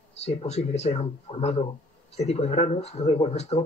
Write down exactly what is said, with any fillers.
si es posible que se hayan formado este tipo de granos. Entonces, bueno, esto